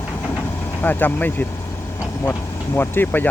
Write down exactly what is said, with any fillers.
ถ้าจำไม่ผิดหมวดหมวดที่ประหยัด